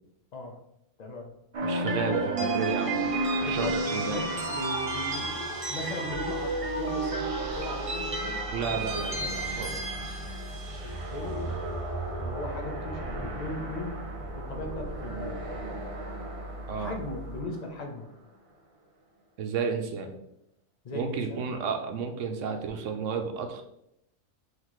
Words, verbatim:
اه تمام. مش في غابة، في البرية أو في الشاطئ في الغابة. مثلا بنروح نقعد نسبح ونلعب فيه. لا لا لا لا لا خالص. اوه، يعني هو حاجه بتمشي في البينجوين، الطبيعه بتاعته في البيت. اه. حجمه بالنسبه لحجمه ازاي الإنسان؟ زي ممكن الانسان. يكون آه ممكن ساعات يوصل إن هو يبقى أضخم.